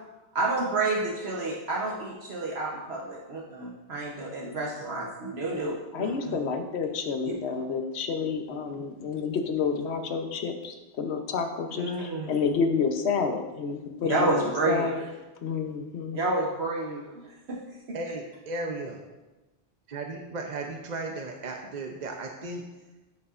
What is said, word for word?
I don't brave the chili. I don't eat chili out in public. Mm-mm. I ain't doing it in restaurants. No, no. I used to like their chili though. The chili, um, when you get the little nacho chips, the little taco chips, mm-hmm. and they give you a salad, and you can put y'all was brave. Mm-hmm. Y'all was brave. Hey, Ariel, have you have you tried the the, the I think